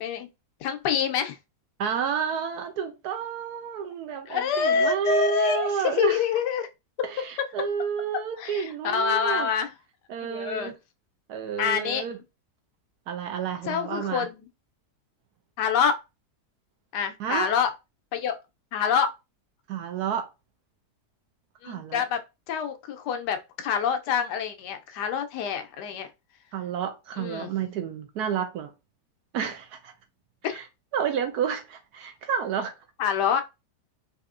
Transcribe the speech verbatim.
เป็นทั้งปีไหมอ๋อถูกต้องแบบเก่งมากเออเก่งมากมามามาเออเอออันนี้อะไรอะไรเจ้าคือคนขาเลาะอ่ะขาเลาะประโยคขาเลาะขาเลาะแล้วแบบเจ้าคือคนแบบขาเลาะจังอะไรอย่างเงี้ยขาเลาะแท้อะไรอย่างเงี้ยขาเลาะขาเลาะหมายถึงน่ารักเหรอเอาอีกแล้วกูขาเลาะขาเลาะ